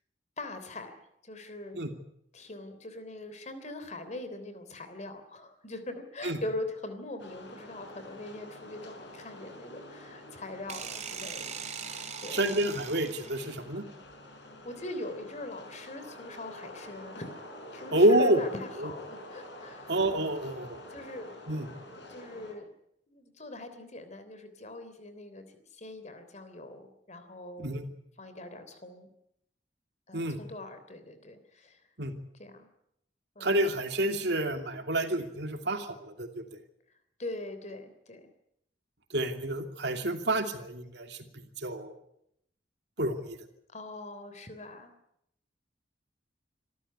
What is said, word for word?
大菜，就是嗯。挺就是那个山珍海味的那种材料，就是嗯。有时候很莫名，不知道可能那天出去正好看见那个材料之类的，对。山珍海味指的是什么呢？我记得有一阵儿老吃葱烧海参，是不是吃得有点儿哦。太好了？哦哦哦，就是嗯。就是做得还挺简单，就是浇一些那个鲜一点儿的酱油，然后嗯哼。放一点儿点儿葱。呃，葱嗯。段儿，对对对。嗯。这样，它这个嗯。海参是买回来就已经是发好了的，对不对？对对对。对，那个海参发起来应该是比较不容易的。哦，是吧？